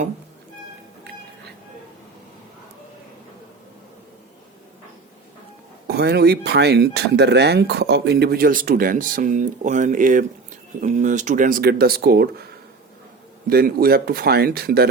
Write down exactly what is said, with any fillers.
When we find the rank of individual students, um, when a um, students get the score, then we have to find the